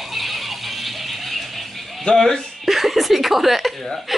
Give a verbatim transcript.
Those. Has he got it? Yeah.